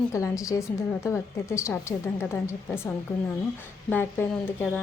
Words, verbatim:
ఇంకా లంచ్ చేసిన తర్వాత వర్క్ అయితే స్టార్ట్ చేద్దాం కదా అని చెప్పేసి అనుకున్నాను. బ్యాక్ పెయిన్ ఉంది కదా